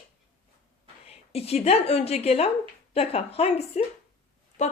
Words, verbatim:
ikiden önce gelen rakam hangisi?